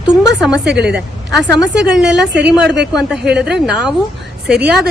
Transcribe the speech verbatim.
ತುಂಬಾ ಸಮಸ್ಯೆಗಳಿದೆ. ಆ ಸಮಸ್ಯೆಗಳನ್ನೆಲ್ಲ ಸರಿ ಮಾಡಬೇಕು ಅಂತ ಹೇಳಿದ್ರೆ ನಾವು ಸರಿಯಾದ